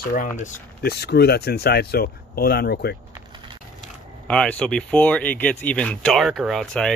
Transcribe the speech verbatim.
around this this screw that's inside. So hold on real quick. All right, so before it gets even darker outside,